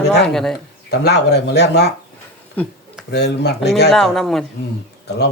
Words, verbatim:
ไปทางตำเล่าก็ได้มาแรกเนาะเลยมักเลยมีเล่าน้ำมัน